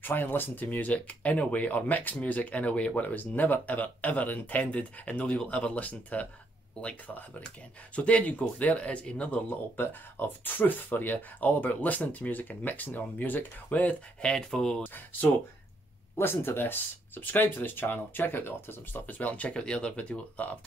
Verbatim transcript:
try and listen to music in a way, or mix music in a way where it was never, ever, ever intended, and nobody will ever listen to it like that ever again. So there you go, there is another little bit of truth for you, all about listening to music and mixing on music with headphones. So listen to this, subscribe to this channel, check out the autism stuff as well, and check out the other video that I've